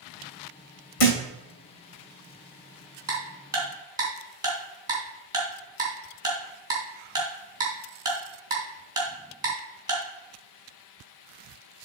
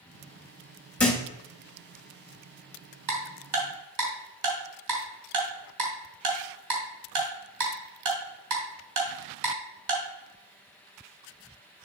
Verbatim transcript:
(no speech)